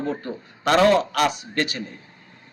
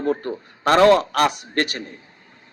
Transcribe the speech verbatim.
করতো তারাও আজ বেঁচে নেই।